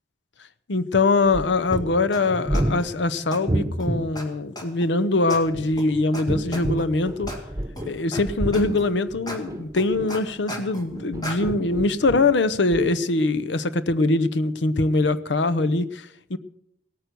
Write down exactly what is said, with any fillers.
Então, a- a- agora a, a, a Salb com virando o Audi e a mudança de regulamento, eu sempre que muda o regulamento tem uma chance do- de misturar, né, essa, esse, essa categoria de quem, quem tem o melhor carro ali.